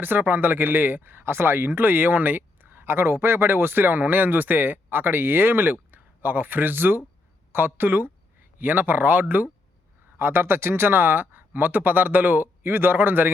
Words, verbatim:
పరిసర ప్రాంతాలకు వెళ్ళి అసలు ఆ ఇంట్లో ఏమున్నాయి, అక్కడ ఉపయోగపడే వస్తువులు ఏమైనా ఉన్నాయని చూస్తే అక్కడ ఏమి లేవు. ఒక ఫ్రిడ్జు, కత్తులు, ఇనప రాడ్లు, ఆ తర్వాత చిన్న చిన్న మత్తు పదార్థాలు ఇవి దొరకడం జరిగింది.